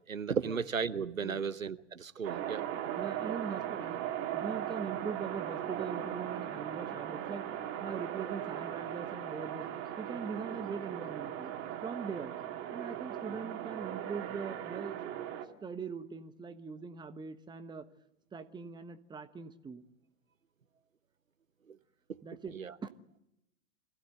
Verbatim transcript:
in the in my childhood when I was in at the school. Yeah. Yeah, and in hospital, we can improve our hospital improvement and cleanliness habits. Like by replacing sanitizers and doorbells, we can design a great environment from there. And I think students can improve uh, their st- study routines, like using habits and uh, stacking and uh, trackings too. That's it. Yeah.